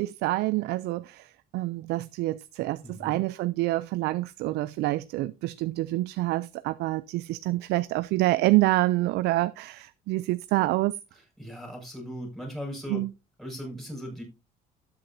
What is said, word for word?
sein, also, ähm, dass du jetzt zuerst das Mhm. eine von dir verlangst oder vielleicht, äh, bestimmte Wünsche hast, aber die sich dann vielleicht auch wieder ändern oder wie sieht's da aus? Ja, absolut. Manchmal habe ich so Mhm. habe ich so 'n bisschen so die